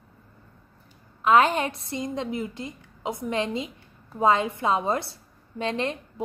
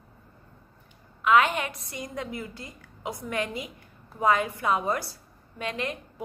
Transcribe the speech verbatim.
I had seen the beauty of many wildflowers. मैंने